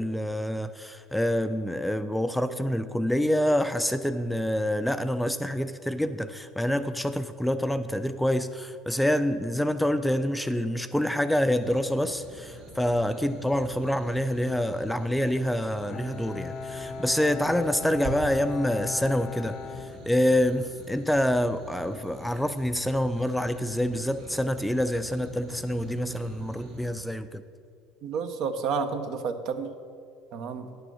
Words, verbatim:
آم، آم، وخرجت من الكلية حسيت ان آه، لا انا ناقصني حاجات كتير جدا، مع ان انا كنت شاطر في الكلية وطلع بتقدير كويس. بس هي زي ما انت قلت، هي دي مش ال- مش كل حاجة هي الدراسة بس. فاكيد طبعا الخبرة العملية ليها العملية ليها ليها دور يعني. بس تعالى نسترجع بقى ايام الثانوي كده. آم، انت عرفني الثانوي مر عليك ازاي، بالذات سنة تقيلة زي سنة تالتة ثانوي دي مثلا، مريت بيها ازاي وكده؟ بص، هو بصراحة أنا كنت دفعة التابلت. تمام.